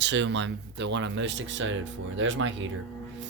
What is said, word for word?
to my the one I'm most excited for. There's my heater.